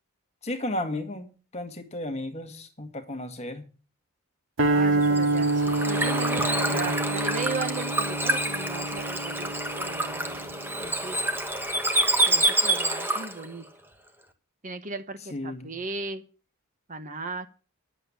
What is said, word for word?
Sí, con amigos, un plancito de amigos, como para conocer. Ah, eso suena chévere, sí. A mí también me gusta. Pues yo me he ido al del colegio, pero no hacia San Carlos, a El Suiza. Pero ese por allá es muy bonito. Tiene que ir al Parque del Sí, Café, Panac.